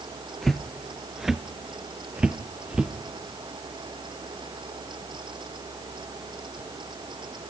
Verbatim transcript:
(no speech)